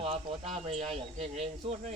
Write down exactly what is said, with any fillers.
ว่าพอตาไม่ยาอย่างเก่งเร่งสุดเลย